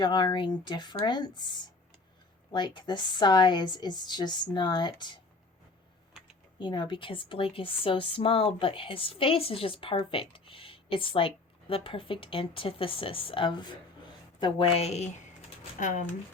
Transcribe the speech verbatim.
jarring difference. Like the size is just not, you know, because Blake is so small, but his face is just perfect. It's like the perfect antithesis of the way um,